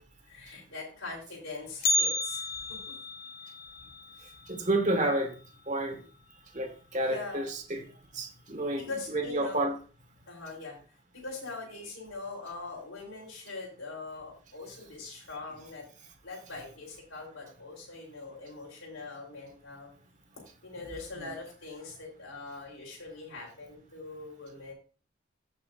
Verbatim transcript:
That confidence hits. It's good to have a point, like Yeah, characteristics, knowing because when you you're know, con. uh, yeah, because nowadays, you know, uh, women should uh, also be strong, not not by physical, but also, you know, emotional, mental. You know, there's a lot of things that uh, usually happen to women.